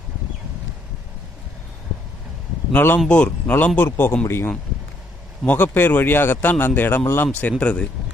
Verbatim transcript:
நொளம்பூர் நொளம்பூர் போக முடியும். முகப்பேர் வழியாகத்தான் அந்த இடமெல்லாம் சென்றது.